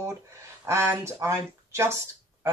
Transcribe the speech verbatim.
and I'm just